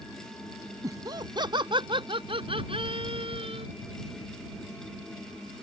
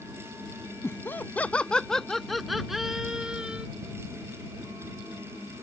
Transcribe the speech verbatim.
(no speech)